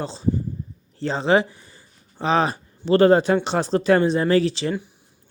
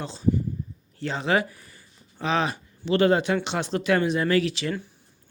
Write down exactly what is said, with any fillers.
Yok. Yağı. Aa, bu da zaten kaskı temizlemek için.